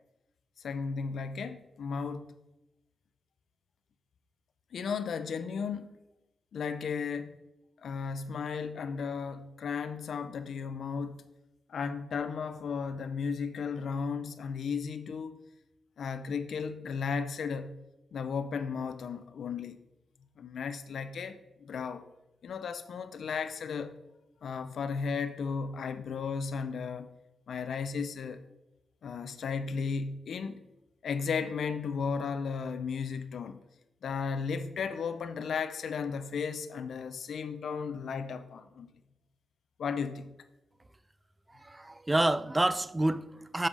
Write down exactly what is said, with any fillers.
Second thing like a mouth, you know the genuine like a uh, smile and uh, crowns of that your mouth and term of uh, the musical rounds and easy to uh, crickle relaxed the open mouth on, only. Next like a brow, you know the smooth relaxed uh, forehead to eyebrows and uh, my rise is uh, uh, slightly in excitement to overall uh, music tone. The lifted, open, relaxed on the face and uh, same tone light up on only. What do you think? Yeah, that's good.